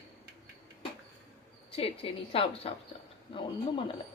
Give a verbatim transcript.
சரி சரி நீ சாப்பிடு சாப்பிடு சாப்பிடு. நான் ஒன்றும் பண்ணலை.